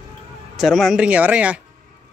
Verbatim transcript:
சரி, ரொம்ப நன்றிங்க, வர்றேங்க.